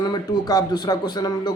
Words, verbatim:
number two का आप दूसरा क्वेश्चन हम लोग